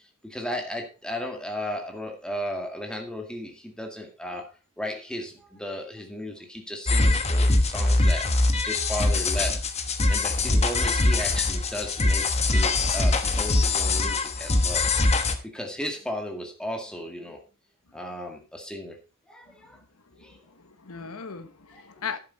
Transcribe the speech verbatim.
because I I, I don't uh, I don't, uh Alejandro, he he doesn't uh write his the his music. He just sings the songs that his father left, and the Pete Gomez, he actually does make his uh compose his own music as well, because his father was also, you know, um a singer. Oh, I